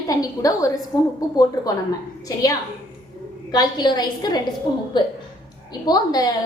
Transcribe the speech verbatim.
தண்ணி கூட ஒரு ஸ்பூன் உப்பு போட்டிருக்கோம் நம்ம. சரியா? கால் கிலோ ரைஸ்க்கு ரெண்டு ஸ்பூன் உப்பு. இப்போது இந்த